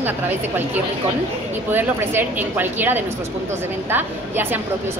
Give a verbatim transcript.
a través de cualquier rincón y poderlo ofrecer en cualquiera de nuestros puntos de venta, ya sean propios o